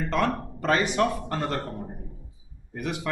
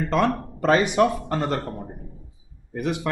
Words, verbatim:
on price of another commodity. Is this fine?